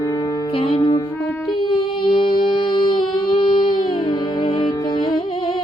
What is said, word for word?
কেন ফোটে